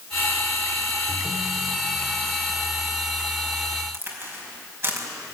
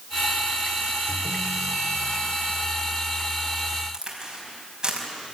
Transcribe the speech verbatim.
(no speech)